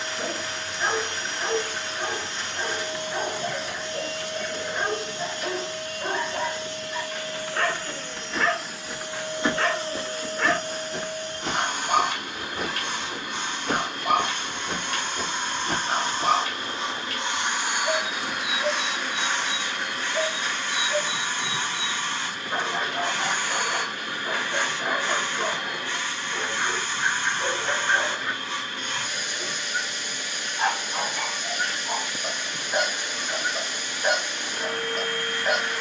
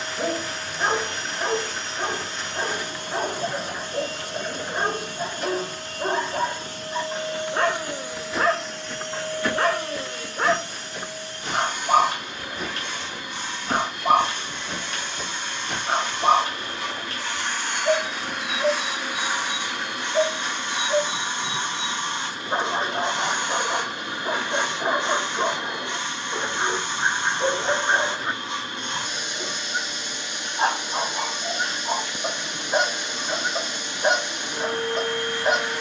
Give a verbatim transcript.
(no speech)